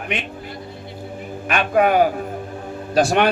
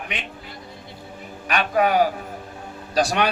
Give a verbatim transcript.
आपका दसवां